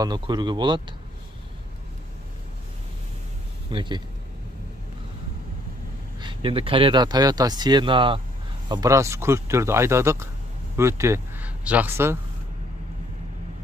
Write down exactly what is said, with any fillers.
Аны көрүүгө болот. Мынакей. Енді Кореяда Toyota Sienna біраз көліктерді айдадық. Өте жақсы.